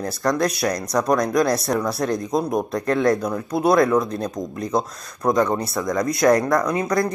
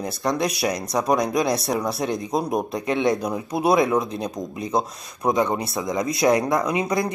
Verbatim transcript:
in escandescenza, ponendo in essere una serie di condotte che ledono il pudore e l'ordine pubblico. Protagonista della vicenda, un imprenditore